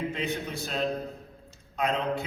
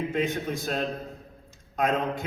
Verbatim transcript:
He basically said, I don't care.